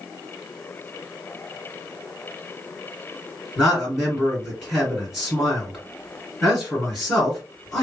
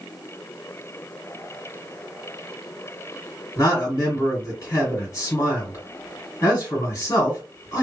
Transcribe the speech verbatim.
Not a member of the cabinet smiled. As for myself,